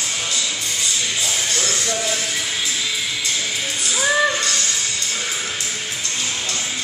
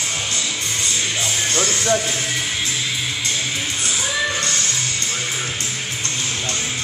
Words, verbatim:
thirty seconds.